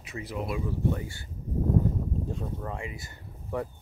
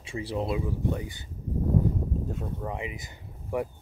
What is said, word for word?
trees all over the place, different varieties. But